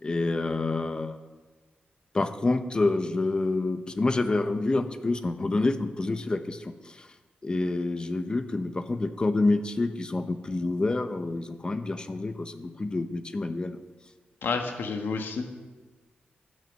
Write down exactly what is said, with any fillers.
Et euh, par contre, je... parce que moi j'avais lu un petit peu, parce qu'à un moment donné, je me posais aussi la question. Et j'ai vu que, mais par contre, les corps de métier qui sont un peu plus ouverts, euh, ils ont quand même bien changé, quoi. C'est beaucoup de métiers manuels. Ouais, c'est ce que j'ai vu aussi.